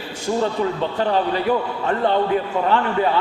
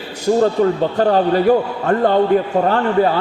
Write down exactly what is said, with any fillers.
சூரத்துல் பக்ராவிலேயோ அல்லாஹ்வுடைய குர்ஆனுடைய